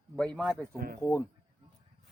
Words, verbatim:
ใบไม้ไปสูงโคน